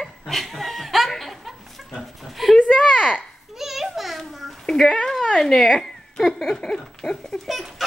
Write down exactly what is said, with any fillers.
Who's that? Grandma in there.